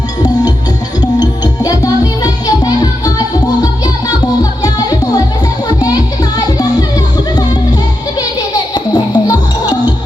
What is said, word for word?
อย่าจอมีแม่เกี่ยวแม่ห่างกายปู่กับย่าตาปู่กับยายไม่สวยไม่ใช่คนเองจะตายจะรักกันแล้วคนไม่แพ้ไม่แพ้จะมีดีเด็ดเด็ด